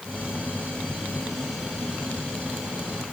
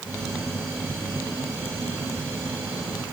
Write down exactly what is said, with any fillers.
(no speech)